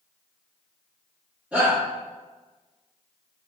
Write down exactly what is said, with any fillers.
Ah!